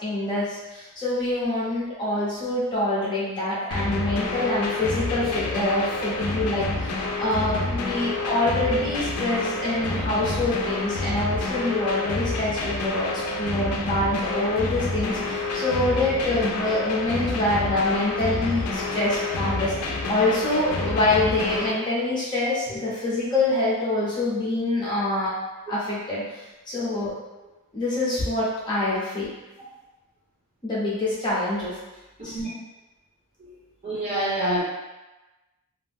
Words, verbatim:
in this. So we won't also tolerate that, and mental and physical fit, uh, fatigue, like uh, we already stress in household things, and also we already stress with the works, we have done all these things, so that uh, the women were uh, mentally stressed on this. Also, while they mentally stressed, the physical health also being uh, affected. So this is what I feel the biggest challenge of this. Yeah, yeah.